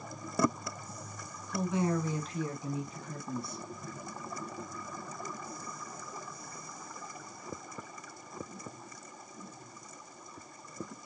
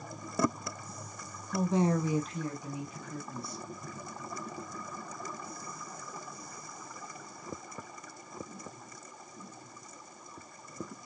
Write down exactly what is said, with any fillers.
Colbert reappeared beneath the curtains.